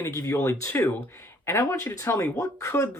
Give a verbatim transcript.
I'm going to give you only two, and I want you to tell me what could